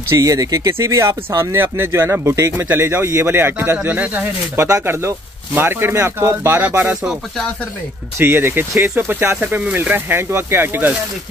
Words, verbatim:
जी ये देखिए, किसी भी आप सामने अपने जो है ना बुटीक में चले जाओ, ये वाले आर्टिकल्स जो है पता कर लो, मार्केट में आपको बारह बारह सौ पचास रूपए जी ये देखिए छह सौ पचास रूपए में मिल रहा है हैंड वर्क के आर्टिकल्स।